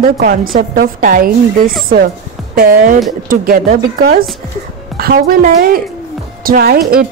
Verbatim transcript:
the concept of tying this uh, pair together, because how will I try it